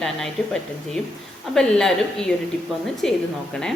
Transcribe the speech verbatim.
കിട്ടാനായിട്ട് പറ്റും ചെയ്യും. അപ്പോൾ എല്ലാവരും ഈ ഒരു ടിപ്പ് ഒന്ന് ചെയ്ത് നോക്കണേ.